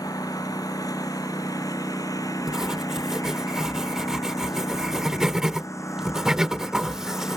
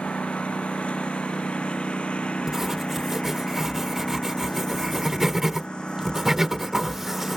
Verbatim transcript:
(no speech)